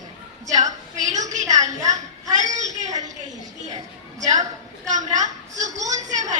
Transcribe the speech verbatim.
जब पेड़ों की डालियां हल्के हल्के हिलती है, जब कमरा सुकून से